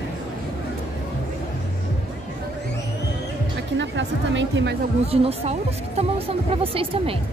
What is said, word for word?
Aqui na praça também tem mais alguns dinossauros que estão mostrando pra vocês também.